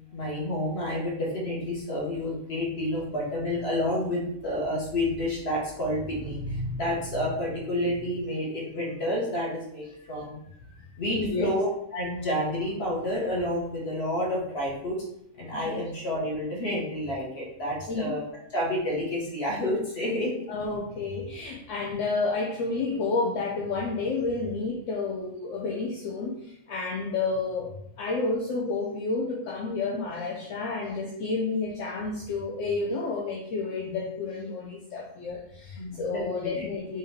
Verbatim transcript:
my home, I would definitely serve you a great deal of buttermilk along with uh, a sweet dish that's called pinni. That's uh, particularly made in winters. That is made from wheat flour Yes. and jaggery powder along with a lot of dry fruits. And I am sure you will definitely like it. That's the Punjabi delicacy, I would say. Okay, and uh, I truly hope that one day we'll meet uh, very soon. And uh, I also hope you to come here, Maharashtra, and just give me a chance to, uh, you know, make you eat that Puran Poli stuff here. So Definitely. definitely.